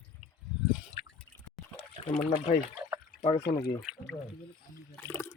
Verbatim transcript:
মান্নাত ভাই পাওয়া গেছে নাকি?